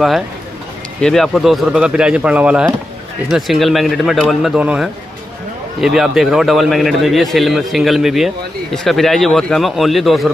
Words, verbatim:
है। ये भी आपको दो सौ रुपये का प्राइस में पड़ने वाला है। इसमें सिंगल मैग्नेट में डबल में दोनों हैं। ये भी आप देख रहे हो डबल मैग्नेट में भी है, सिंगल में भी है। इसका प्राइस भी बहुत कम है, ओनली दो सौ